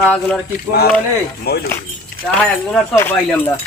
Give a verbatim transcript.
একজনের কি কম নেই একজনের তো পাইলাম না